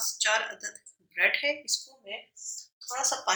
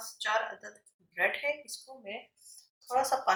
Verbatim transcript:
चार अदद ब्रेड है, इसको मैं थोड़ा सा